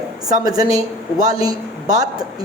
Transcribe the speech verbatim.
समझने वाली बात